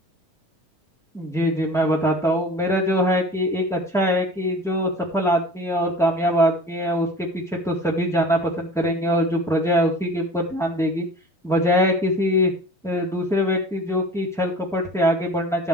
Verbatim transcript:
जी जी, मैं बताता हूँ। मेरा जो है कि एक अच्छा है कि जो सफल आदमी है और कामयाब आदमी है उसके पीछे तो सभी जाना पसंद करेंगे, और जो प्रजा है उसी के ऊपर ध्यान देगी, बजाय किसी अ, दूसरे व्यक्ति जो कि छल कपट से आगे बढ़ना चाहते